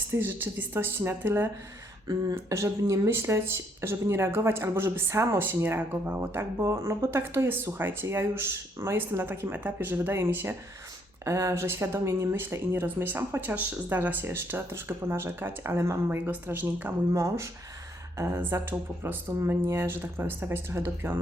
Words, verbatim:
z tej rzeczywistości na tyle, żeby nie myśleć, żeby nie reagować, albo żeby samo się nie reagowało, tak? Bo, no bo tak to jest, słuchajcie, ja już no jestem na takim etapie, że wydaje mi się, że świadomie nie myślę i nie rozmyślam, chociaż zdarza się jeszcze troszkę ponarzekać, ale mam mojego strażnika, mój mąż zaczął po prostu mnie, że tak powiem, stawiać trochę do pionu.